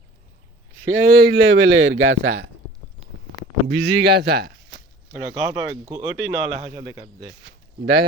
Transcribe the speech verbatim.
সেই লেভেলের গাছা বিজি গাছা ওটা কাটা ওটাই না হলে হাসা দেখার দে।